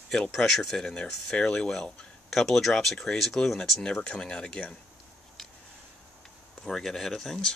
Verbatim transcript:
it'll pressure fit in there fairly well. A couple of drops of crazy glue and that's never coming out again. Before I get ahead of things,